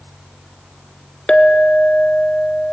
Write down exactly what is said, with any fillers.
(no speech)